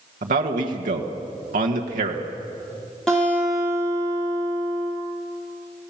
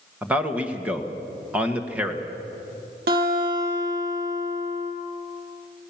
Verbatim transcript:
About a week ago, on the Parrot.